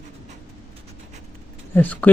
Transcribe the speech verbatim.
Square